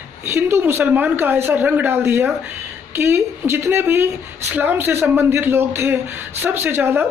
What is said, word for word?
हिंदू मुसलमान का ऐसा रंग डाल दिया कि जितने भी इस्लाम से संबंधित लोग थे सबसे ज़्यादा